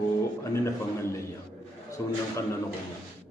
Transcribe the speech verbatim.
ko anina fangal leya so nan kanna no